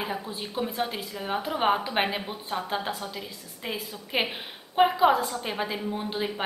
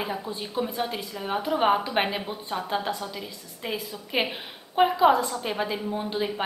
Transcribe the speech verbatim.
così come Sotheby's l'aveva trovato, venne bozzata da Sotheby's stesso, che qualcosa sapeva del mondo del